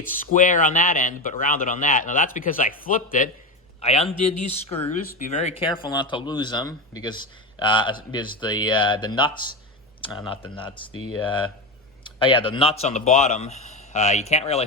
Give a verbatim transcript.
It's square on that end, but rounded on that. Now that's because I flipped it. I undid these screws. Be very careful not to lose them, because uh, because the uh, the nuts, uh, not the nuts, the uh, oh yeah, the nuts on the bottom. Uh, you can't really